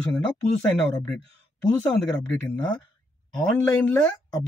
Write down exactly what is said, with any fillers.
என்னன்னா புதுசாக என்ன ஒரு அப்டேட் புதுசாக வந்துக்கிற அப்டேட் என்ன ஆன்லைனில்